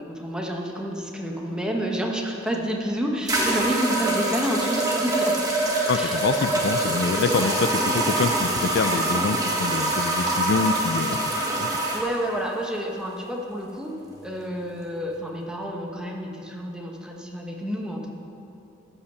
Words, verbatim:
Enfin, moi, j'ai envie qu'on me dise que qu'on m'aime, j'ai envie qu'on me fasse des bisous et j'ai envie qu'on me fasse des câlins aussi. Ah, c'est compréhensible, c'est compréhensible. Mais d'accord, donc toi, tu es plutôt quelqu'un qui préfère les les gens qui font des qui des décisions, qui Ouais, ouais, voilà. Moi, j'ai enfin, tu vois, pour le coup, heu, enfin, mes parents ont quand même été toujours démonstratifs avec nous en tant